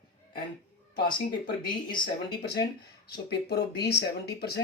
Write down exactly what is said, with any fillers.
and passing paper B is seventy percent. So paper of B seventy percent.